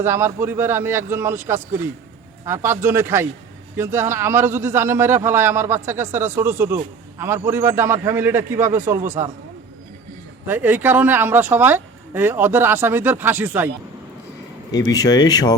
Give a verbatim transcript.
আমার পরিবারে আমি একজন মানুষ কাজ করি আর পাঁচজনে খাই, কিন্তু এখন আমারও যদি জানে মেরে ফেলায়, আমার বাচ্চা কাচ্চারা ছোটো ছোটো, আমার পরিবারটা আমার ফ্যামিলিটা কিভাবে চলবো স্যার? তাই এই কারণে আমরা সবাই এই ওদের আসামিদের ফাঁসি চাই। এই বিষয়ে